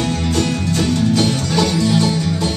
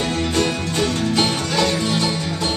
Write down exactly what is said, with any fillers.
(no speech)